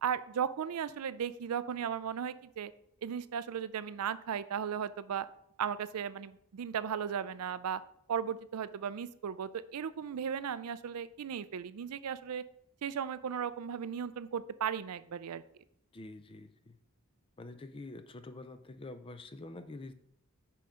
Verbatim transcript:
আর যখনই আসলে দেখি তখনই আমার মনে হয় কি যে এই জিনিসটা আসলে যদি আমি না খাই তাহলে হয়তোবা আমার কাছে মানে দিনটা ভালো যাবে না বা পরবর্তীতে হয়তোবা মিস করব। তো এরকম ভেবে না আমি আসলে কিনেই ফেলি। নিজেকে আসলে সেই সময় কোন রকমভাবে নিয়ন্ত্রণ করতে পারি না একবারই আরকি। জি, জি, জি। মানে এটা কি ছোটবেলা থেকে অভ্যাস ছিল নাকি রি